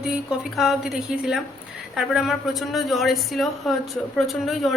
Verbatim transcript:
Coffee খাওয়া অবধি দেখিয়েছিলাম। তারপরে আমার প্রচণ্ড জ্বর এসেছিলো, প্রচণ্ডই জ্বর